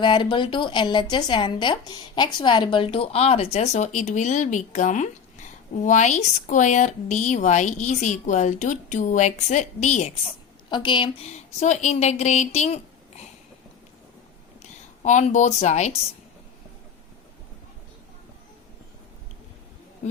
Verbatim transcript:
variable to L H S and x variable to R H S. So it will become y square dy is equal to two x dx. Okay, so integrating on both sides,